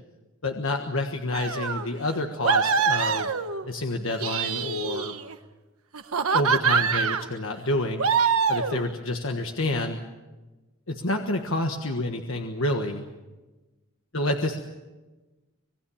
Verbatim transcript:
but not recognizing the other cost of missing the deadline or overtime pay, which they're not doing. But if they were to just understand, it's not going to cost you anything really to let this